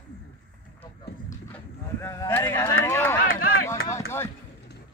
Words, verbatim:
Đây đi, đây đi, đây đi.